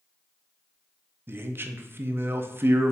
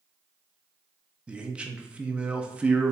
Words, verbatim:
The ancient female fear